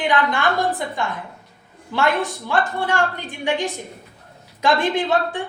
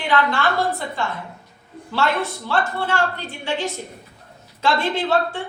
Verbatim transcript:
तेरा नाम बन सकता है। मायूस मत होना अपनी जिंदगी से, कभी भी वक्त